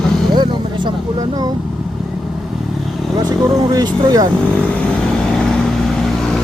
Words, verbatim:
Ayun o, may nasampulan na o. Wala siguro yung rehistro yan.